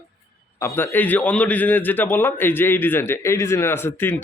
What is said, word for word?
আপনার এই যে অন্য ডিজাইনের যেটা বললাম, এই যে এই ডিজাইনটা, এই ডিজাইনের আছে তিনটা।